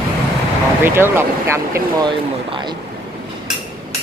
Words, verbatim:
Còn phía trước là một trăm chín mươi mười bảy.